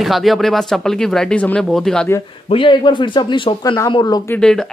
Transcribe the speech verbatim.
दिखा दिया अपने पास चप्पल की वैरायटीज हमने बहुत दिखा दिया। भैया एक बार फिर से अपनी शॉप का नाम और लोकेटेड